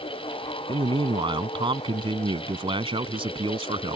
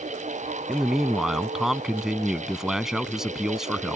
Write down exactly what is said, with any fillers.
In the meanwhile, Tom continued to flash out his appeals for help.